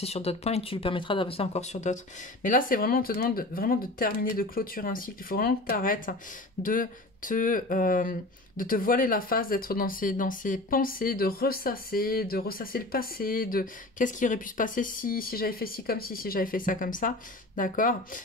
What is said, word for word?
sur d'autres points et tu lui permettras d'avancer encore sur d'autres. Mais là, c'est vraiment, on te demande de, vraiment de terminer, de clôturer un cycle. Il faut vraiment que tu arrêtes de te, euh, de te voiler la face, d'être dans ces, dans ces pensées, de ressasser, de ressasser le passé, de qu'est-ce qui aurait pu se passer si, si j'avais fait ci comme ci, si j'avais fait ça comme ça, d'accord?